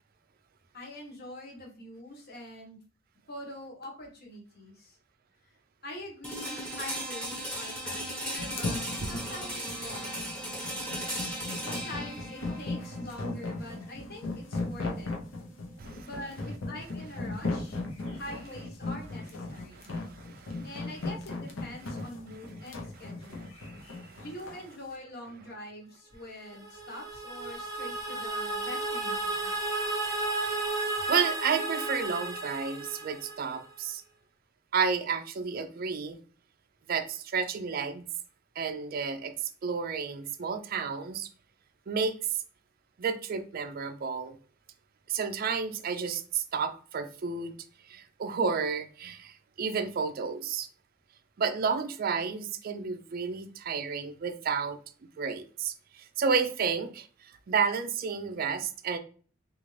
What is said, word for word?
I enjoy the views and photo opportunities. I agree privacy are transferable and sometimes important. Sometimes it takes longer, but I think it's worth it. But if I'm in a rush, highways are necessary. And I guess it depends on mood and schedule. Do you enjoy long drives with stops or straight to the destination? Well, I prefer long drives with stops. I actually agree that stretching legs and uh, exploring small towns makes the trip memorable. Sometimes I just stop for food or even photos. But long drives can be really tiring without breaks. So I think balancing rest and